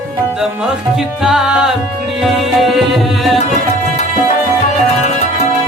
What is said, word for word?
د مخ کتاب کړي